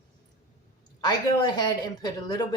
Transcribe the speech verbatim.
I go ahead and put a little bit